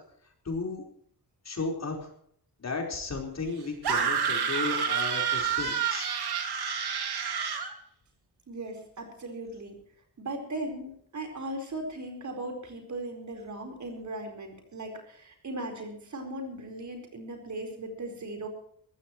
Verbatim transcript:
to show up. That's something we cannot control our destinies. Yes, absolutely. But then I also think about people in the wrong environment. Like, imagine someone brilliant in a place with a zero